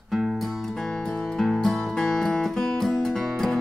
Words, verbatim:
(no speech)